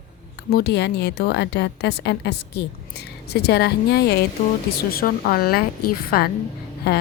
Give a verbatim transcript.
Kemudian yaitu ada tes N S Q. Sejarahnya yaitu disusun oleh Ivan